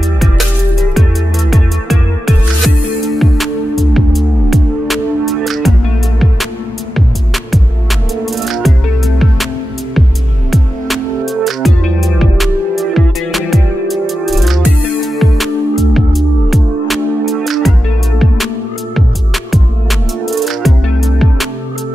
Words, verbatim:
(no speech)